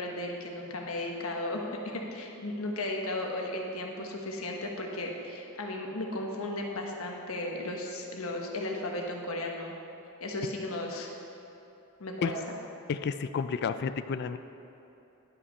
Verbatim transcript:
aprender que nunca me he dedicado, nunca he dedicado el tiempo suficiente porque a mí me confunden bastante los, los, el alfabeto en coreano. Esos signos me cuestan. Es, es que sí es complicado. Fíjate que una